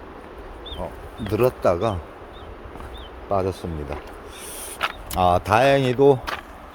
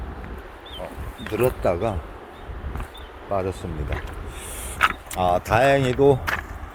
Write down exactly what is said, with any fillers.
어, 늘었다가 빠졌습니다. 아, 다행히도